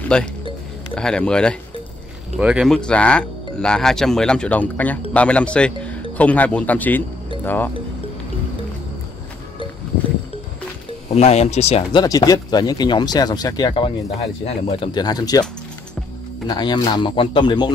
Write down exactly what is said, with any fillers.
Đây, hai không một không đây. Với cái mức giá là hai trăm mười lăm triệu đồng các bác nhé. ba mươi lăm C không hai bốn tám chín. Đó. Hôm nay em chia sẻ rất là chi tiết về những cái nhóm xe dòng xe Kia K ba nghìn hai không chín hai không một không tầm tiền hai trăm triệu. Là anh em nào mà quan tâm đến mẫu